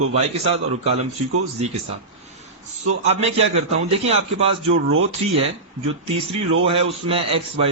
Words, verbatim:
को वाई के साथ और कॉलम थ्री को जी के साथ। सो so, अब मैं क्या करता हूं, देखें आपके पास जो रो थ्री है, जो तीसरी रो है उसमें एक्स वाई